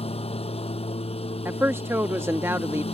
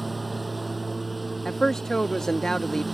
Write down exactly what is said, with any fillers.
At first, Toad was undoubtedly